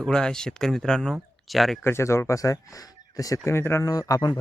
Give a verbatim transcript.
एवढा आहे शेतकरी मित्रांनो, चार एकरच्या जवळपास आहे. तर शेतकरी मित्रांनो आपण